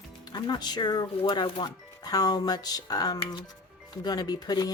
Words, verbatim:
I'm not sure what I want, how much um, I'm going to be putting